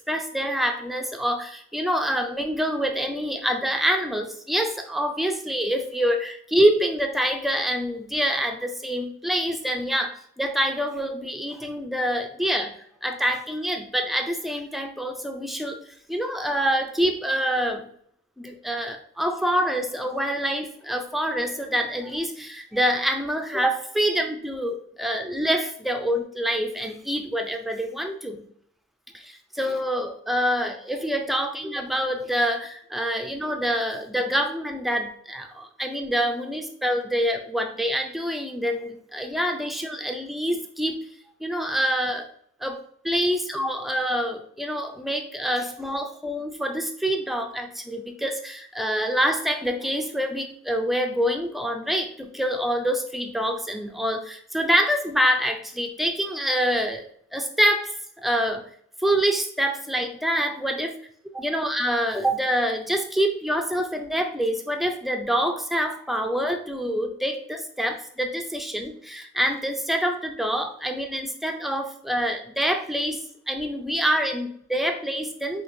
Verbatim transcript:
express their happiness, or you know uh, mingle with any other animals. Yes, obviously, if you're keeping the tiger and deer at the same place, then yeah, the tiger will be eating the deer, attacking it. But at the same time also, we should you know uh, keep uh, g- uh, a forest, a wildlife a forest, so that at least the animal have freedom to uh, live their own life and eat whatever they want to. So uh, if you're talking about the uh, you know the the government that uh, I mean the municipal, they what they are doing, then uh, yeah, they should at least keep you know uh, a place, or uh, you know make a small home for the street dog, actually, because uh, last time the case where we uh, were going on, right, to kill all those street dogs and all. So that is bad, actually, taking uh, uh, steps, uh, foolish steps like that. What if you know uh, the just keep yourself in their place? What if the dogs have power to take the steps, the decision, and instead of the dog, I mean instead of uh, their place, I mean we are in their place, then